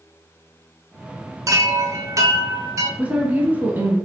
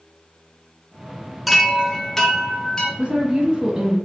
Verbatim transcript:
With our beautiful image.